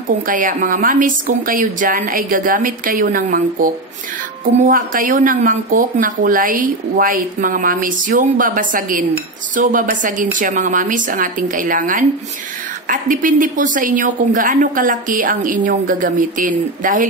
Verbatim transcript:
Kung kaya mga mamis, kung kayo dyan ay gagamit kayo ng mangkok, kumuha kayo ng mangkok na kulay white mga mamis, yung babasagin. So babasagin siya mga mamis ang ating kailangan. At depende po sa inyo kung gaano kalaki ang inyong gagamitin. Dahil